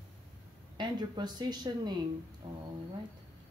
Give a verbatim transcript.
and your positioning. All right.